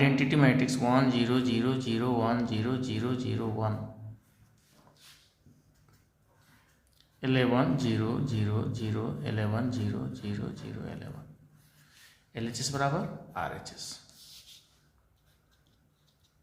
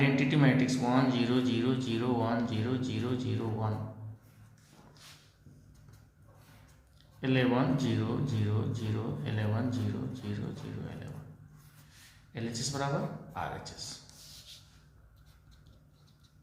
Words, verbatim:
identity matrix one zero zero zero one zero zero zero one, eleven zero zero zero eleven zero zero zero eleven, L H S बराबर R H S।